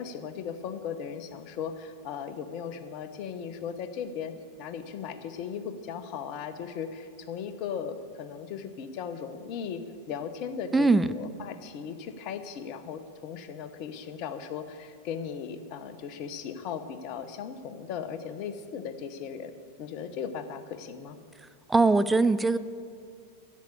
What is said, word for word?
喜欢这个风格的人想说，呃，有没有什么建议说在这边哪里去买这些衣服比较好啊？就是从一个可能就是比较容易聊天的这嗯。个话题去开启，然后同时呢可以寻找说跟你呃就是喜好比较相同的而且类似的这些人，你觉得这个办法可行吗？哦，我觉得你这个